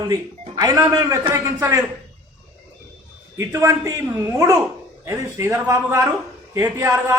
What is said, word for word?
ఉంది, అయినా మేము వ్యతిరేకించలేదు. ఇటువంటి మూడు ఏది శ్రీధర్ బాబు గారు, కేటీఆర్ గారు